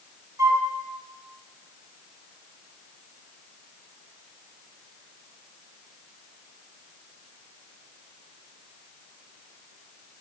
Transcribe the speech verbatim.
(no speech)